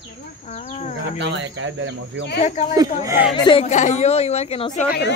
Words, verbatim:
Ah. Se cayó igual que nosotros.